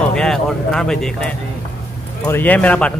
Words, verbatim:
हो गया है और इमरान भाई देख रहे हैं और ये मेरा बटन